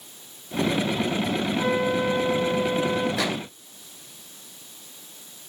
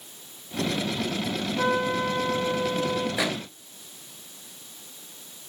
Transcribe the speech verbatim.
(no speech)